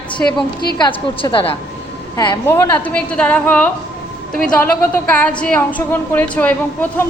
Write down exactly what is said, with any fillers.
এবং কি কাজ করছে তারা। হ্যাঁ মোহনা, তুমি একটু দাঁড়া হও। তুমি দলগত কাজে অংশগ্রহণ করেছো এবং প্রথম